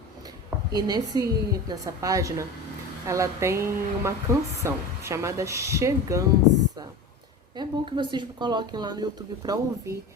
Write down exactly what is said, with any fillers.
E nesse, nessa página, ela tem uma canção chamada Chegança. É bom que vocês me coloquem lá no YouTube para ouvir